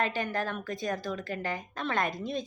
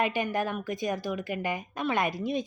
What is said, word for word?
ആയിട്ട് എന്താ നമുക്ക് ചേർത്ത് കൊടുക്കണ്ടേ? നമ്മൾ അരിഞ്ഞു വെച്ച്